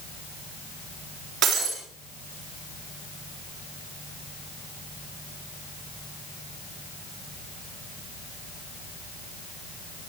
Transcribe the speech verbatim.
(no speech)